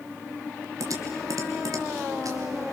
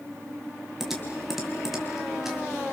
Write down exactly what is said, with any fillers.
(no speech)